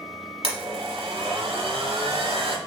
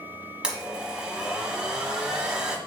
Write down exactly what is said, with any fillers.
(no speech)